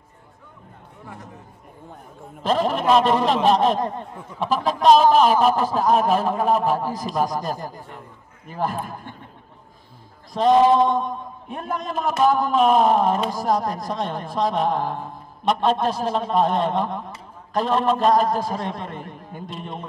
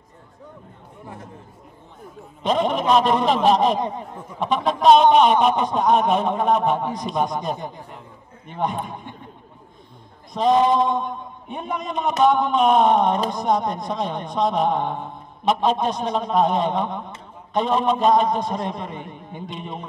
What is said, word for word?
Pero delikado rin lang, bakit? Kapag nagtao-tao tapos naagaw ng kalaban, easy basket. Di ba? So, yun lang yung mga bagong uh, rules natin sa ngayon. Sana uh, mag-adjust na lang tayo, no? Kayo ang mag-a-adjust sa referee, hindi yung